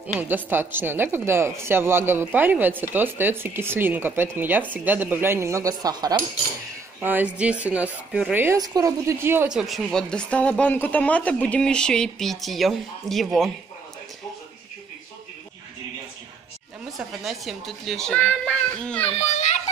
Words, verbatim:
ну, достаточно, да, когда вся влага выпаривается, то остается кислинка, поэтому я всегда добавляю немного сахара. А здесь у нас пюре скоро буду делать. В общем, вот, достала банку томата, будем еще и пить ее, его. А мы с Афанасием тут лежим. Мама, мама.